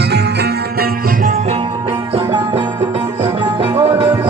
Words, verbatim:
(no speech)